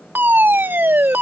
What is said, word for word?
(no speech)